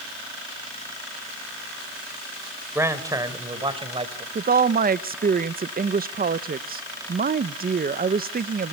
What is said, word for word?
Grant turned and was watching Lightfoot. With all my experience of English politics, my dear, I was thinking of